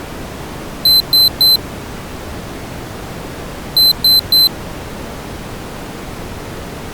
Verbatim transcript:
(no speech)